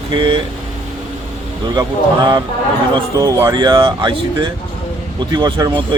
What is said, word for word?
দুর্গাপুর থানার অধীনস্থ ওয়ারিয়া আইসিতে প্রতি বছরের মতো